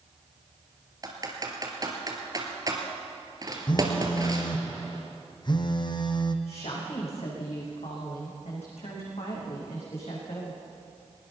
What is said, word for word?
"Shocking," said the youth calmly, and turned quietly into the chateau.